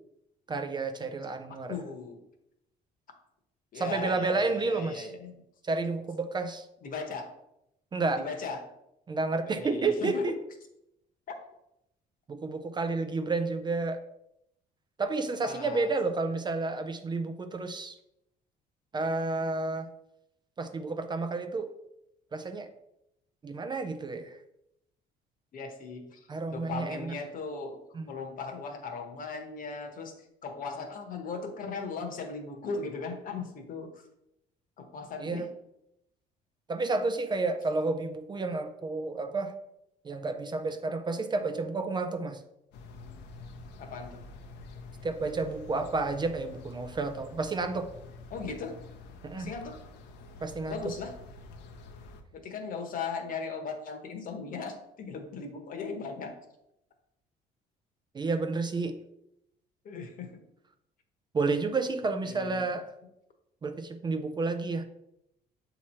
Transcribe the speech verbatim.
karya Chairil Anwar. Uh. Sampai ya, bela-belain beli loh Mas. Ya, ya. Cari di buku bekas. Dibaca? Enggak. Dibaca? Enggak ngerti. Buku-buku Khalil Gibran juga. Tapi sensasinya ah. beda loh kalau misalnya abis beli buku terus uh, pas dibuka pertama kali itu rasanya gimana gitu ya. Iya sih, dopaminnya tuh melumpah ruah aromanya, terus kepuasan, oh gue tuh keren loh bisa beli buku gitu kan, kan itu kepuasan. Iya. Tapi satu sih kayak kalau hobi buku yang aku apa, yang nggak bisa sampai sekarang, pasti setiap baca buku aku ngantuk Mas. Apaan? Setiap baca buku apa aja kayak buku novel atau pasti ngantuk. Oh gitu? Pasti ngantuk? Pasti ngantuk. Bagus lah. Berarti kan nggak usah nyari obat anti insomnia, tinggal beli buku aja yang banyak. Iya bener sih. Boleh juga sih kalau misalnya berkecimpung di buku lagi ya.